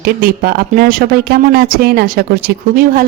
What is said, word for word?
দীপা। আপনারা সবাই কেমন আছেন? আশা করছি খুবই ভালো